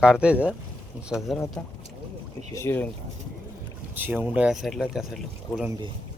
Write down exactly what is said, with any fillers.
काढताय सजर आता शेवंडा या साईडला, त्या साईडला कोलंबी आहे.